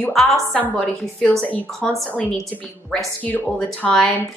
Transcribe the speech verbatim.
you are somebody who feels that you constantly need to be rescued all the time,